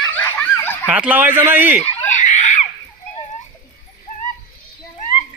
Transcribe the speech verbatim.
हात लावायचा नाही.